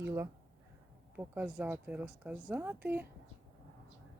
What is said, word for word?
хотіла показати, розказати.